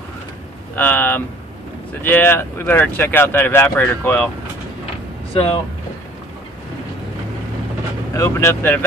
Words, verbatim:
Um, said, yeah, we better check out that evaporator coil. So I opened up that evaporator.